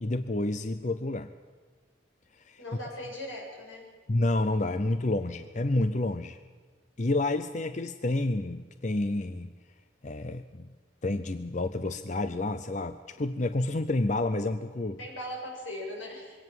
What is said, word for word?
e depois ir para outro lugar. Não dá para ir direto, né? Não, não dá, é muito longe, é muito longe. E lá eles têm aqueles trem que tem é, trem de alta velocidade lá, sei lá, tipo, é como se fosse um trem-bala, mas é um pouco... Trem-bala parceiro, né?